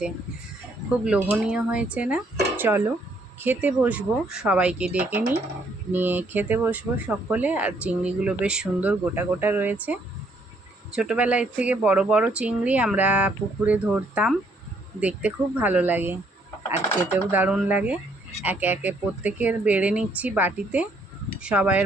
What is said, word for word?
দেখতে। খুব লোভনীয় হয়েছে না? চলো খেতে বসবো, সবাইকে ডেকে নিই, নিয়ে খেতে বসবো সকলে। আর চিংড়িগুলো বেশ সুন্দর গোটা গোটা রয়েছে। ছোটোবেলায় এর থেকে বড় বড় চিংড়ি আমরা পুকুরে ধরতাম, দেখতে খুব ভালো লাগে আর খেতেও দারুণ লাগে। একে একে প্রত্যেকের বেড়ে নিচ্ছি বাটিতে, সবাই